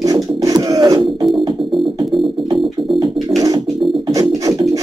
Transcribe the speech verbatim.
(no speech)